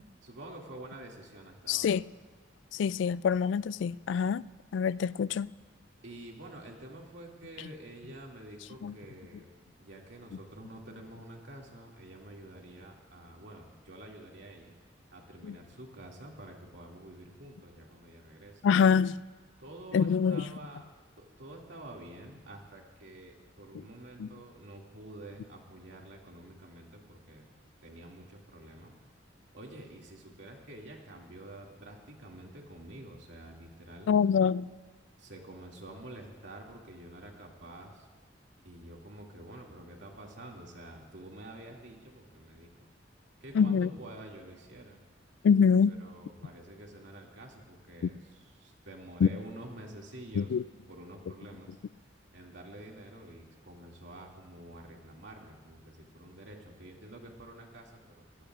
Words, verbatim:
Supongo que fue buena decisión hasta ahora. Sí, sí, sí, por el momento sí. Ajá, a ver, te escucho. Y bueno, el tema fue que ella me dijo que ya que nosotros no tenemos una casa, ella me ayudaría a, bueno, yo la ayudaría a ella a terminar su casa para que podamos vivir juntos ya cuando ella regrese. Ajá. Todo estaba, to- todo estaba bien hasta que por un momento no pude apoyarla económicamente porque tenía muchos problemas. Oye, y si supieras que ella cambió drásticamente conmigo, o sea, literal ¿Cómo? se comenzó a molestar porque yo no era capaz y yo como que, bueno, pero ¿qué está pasando? O sea, tú me habías dicho, porque me dijo, que cuando Ujú, pueda yo lo hiciera, ujú. pero parece que ese no era el caso porque demoré unos mesecillos por unos problemas en darle dinero y comenzó a como a reclamarme, como que si fuera un derecho, que yo entiendo que es para una casa, pero